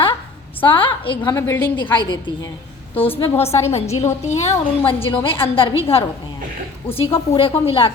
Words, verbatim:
सा एक हमें बिल्डिंग दिखाई देती है, तो उसमें बहुत सारी मंजिल होती हैं और उन मंजिलों में अंदर भी घर होते हैं। उसी को पूरे को मिला